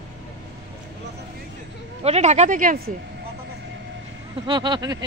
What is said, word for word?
ওটা ঢাকা থেকে আনছি।